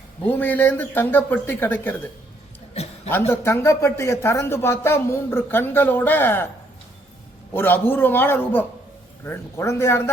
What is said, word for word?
பூமியிலேருந்து தங்கப்பட்டி கிடைக்கிறது. அந்த தங்கப்பட்டியை திறந்து பார்த்தா மூன்று கண்களோட ஒரு அபூர்வமான ரூபம். ரெண்டு குழந்தையா இருந்தா